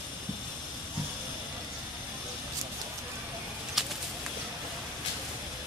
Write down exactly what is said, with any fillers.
(no speech)